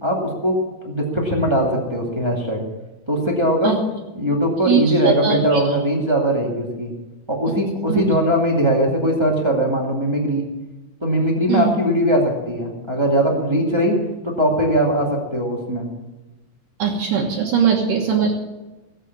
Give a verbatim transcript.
आप उसको डिस्क्रिप्शन में डाल सकते हो उसके हैशटैग। तो उससे क्या होगा, यूट्यूब को रीच इजी रहेगा, ज्यादा फिल्टर ऑप्शन, आएगी। रीच ज़्यादा रहेगी उसकी। और उसी उसी हम्म। जॉनरा में ही दिखाएगा। जैसे कोई सर्च कर रहा है मान लो मिमिक्री, तो मिमिक्री में हम्म। आपकी वीडियो भी आ सकती है। अगर ज़्यादा रीच रही तो टॉप पे भी आप आ सकते हो उसमें। अच्छा अच्छा, समझ गई समझ